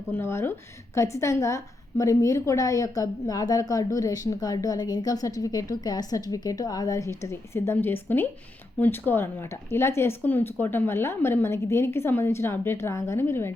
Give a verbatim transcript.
ఉన్నవారు ఖచ్చితంగా మరి మీరు కూడా ఈ యొక్క ఆధార్ కార్డు, రేషన్ కార్డు, అలాగే income certificate, caste certificate, Aadhaar history సిద్ధం చేసుకుని ఉంచుకోవాలన్నమాట. ఇలా చేసుకుని ఉంచుకోవటం వల్ల మరి మనకి దీనికి సంబంధించిన అప్డేట్ రాగానే మీరు